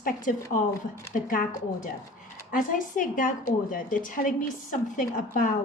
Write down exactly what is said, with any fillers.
perspective of the gag order. As I say gag order, they're telling me something about